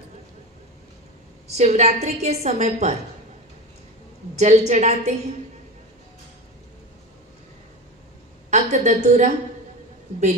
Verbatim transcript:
शिवरात्रि के समय पर जल चढ़ाते हैं, अक दतूरा